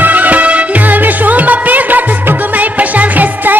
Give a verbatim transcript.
نوې شومه پیغله د سپوږمۍ په شان ښایسته